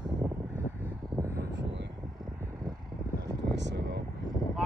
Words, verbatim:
Hopefully, after I set up.